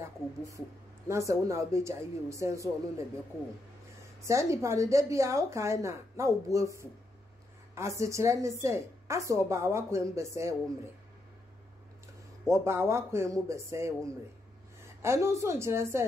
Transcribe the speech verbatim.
akobufu na se wo na obeja yi o senso no na beko se nipa no da bia o kai na na obu afu asekire ne se ase oba awakwem bese wo mre oba awakwem mu bese wo mre eno so nkire se